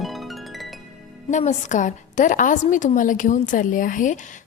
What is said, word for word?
नमस्कार. तर आज मी तुम्हाला घेऊन चालले आहे